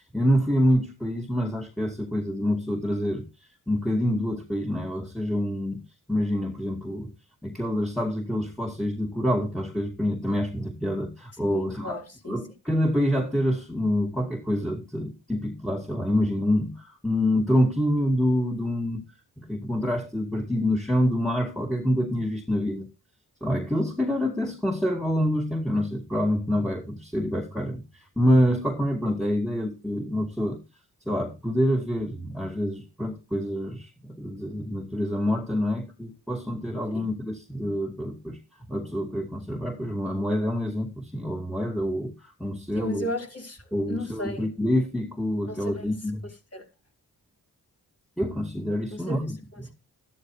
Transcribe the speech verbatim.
Eu não fui a muitos países, mas acho que é essa coisa de uma pessoa trazer um bocadinho do outro país, não é? Ou seja, um, imagina, por exemplo, aqueles, sabes, aqueles fósseis de coral, aquelas coisas para mim também acho muita piada. Sim, Ou, sei lá, claro, sim, sim. cada país já ter a su- um, qualquer coisa de- típico de lá, sei lá, imagina, um, um tronquinho do, de um que encontraste partido no chão de uma árvore qualquer que nunca tinhas visto na vida. Sei lá, aquilo se calhar até se conserva ao longo dos tempos, eu não sei, provavelmente não vai acontecer e vai ficar, mas de qualquer maneira, pronto, é a ideia de que uma pessoa, sei lá, poder haver, às vezes, pronto, coisas de natureza morta, não é? Que possam ter algum Sim, interesse de, para depois a pessoa querer conservar. Pois a moeda é um exemplo, assim, ou a moeda, ou um sim, mas eu selo, acho que isso, ou um não selo sei, frigorífico, não sei aquelas. bem se considera, Eu considero não isso um sei bem se hobby. considera.